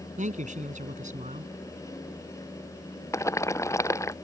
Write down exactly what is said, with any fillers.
Thank you, she answered with a smile.